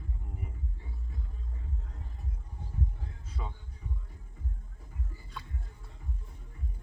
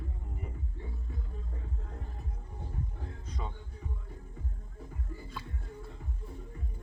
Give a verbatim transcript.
Ні. Що?